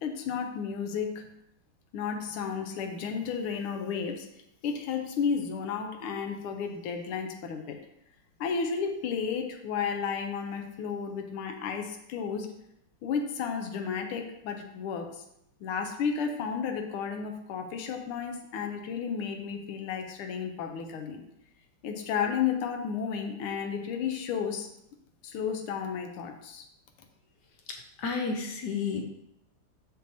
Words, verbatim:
It's not music, not sounds like gentle rain or waves. It helps me zone out and forget deadlines for a bit. I usually play it while lying on my floor with my eyes closed, which sounds dramatic, but it works. Last week I found a recording of coffee shop noise and it really made me feel like studying in public again. It's traveling without moving and it really shows slows down my thoughts. I see.